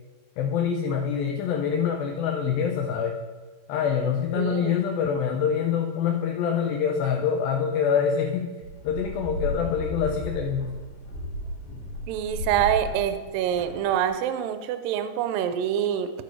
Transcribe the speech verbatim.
Es buenísima y de hecho también es una película religiosa, ¿sabes? Ah, yo no soy tan Sí. religioso, pero me ando viendo unas películas religiosas, algo, algo que da de sí. ¿No tienes como que otra película así que te guste? Y sabe, este, no hace mucho tiempo me vi